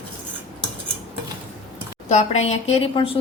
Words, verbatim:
તો આપણે અહીંયા કેરી પણ